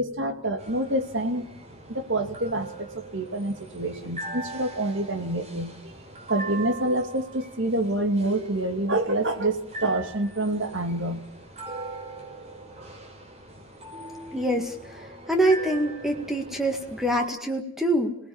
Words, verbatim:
Start uh, noticing the positive aspects of people and situations instead of only the negative. Forgiveness allows us to see the world more clearly with less distortion from the anger. Yes, and I think it teaches gratitude too.